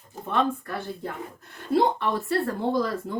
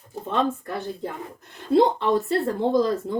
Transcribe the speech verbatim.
вам скаже дякую. Ну, а оце замовила знову